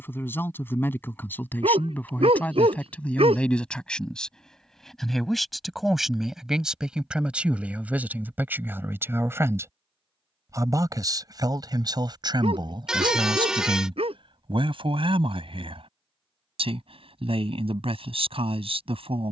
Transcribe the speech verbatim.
for the result of the medical consultation before he tried the effect of the young lady's attractions, and he wished to caution me against speaking prematurely of visiting the picture gallery to our friend. Arbarchus felt himself tremble as he asked again, "Wherefore am I here?" Lay in the breathless skies the form